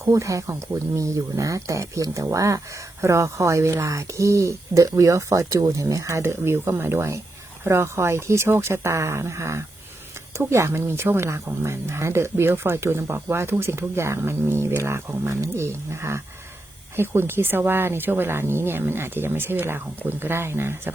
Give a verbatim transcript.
คู่แท้ของคุณมีอยู่นะแต่เพียงแต่ว่ารอคอยเวลาที่ The Wheel of Fortune เห็นไหมคะ The Wheel ก็มาด้วยรอคอยที่โชคชะตานะคะทุกอย่างมันมีช่วงเวลาของมันนะคะ The Wheel of Fortune บอกว่าทุกสิ่งทุกอย่างมันมีเวลาของมันนั่นเองนะคะให้คุณคิดซะว่าในช่วงเวลานี้เนี่ยมันอาจจะยังไม่ใช่เวลาของคุณก็ได้นะ